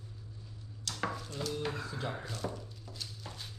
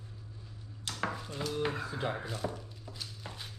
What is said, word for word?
เออสุดยอดไปแล้ว